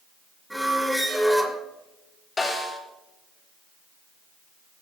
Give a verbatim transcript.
(no speech)